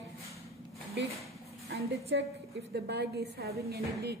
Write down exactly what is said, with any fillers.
dig and check if the bag is having any leak.